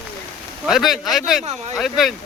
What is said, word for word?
అయిపోయింది అయిపోయింది అయిపోయింది